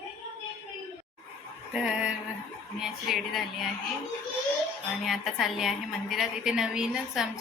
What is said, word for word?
तर मी अशी रेडी झाली आहे आणि आता चालली आहे मंदिरात. इथे नवीनच आमच्या